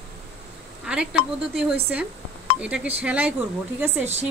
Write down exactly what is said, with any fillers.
আরেকটা পদ্ধতি হইছে এটাকে সেলাই করব, ঠিক আছে।